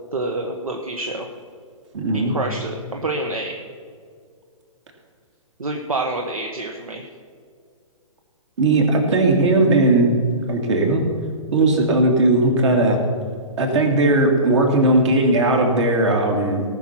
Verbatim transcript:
the Loki show. Mm-hmm. He crushed it. I'm putting him an A. He's like bottom of the A tier for me. Yeah, I think him and okay, who, who's the other dude who kind of? I think they're working on getting out of their um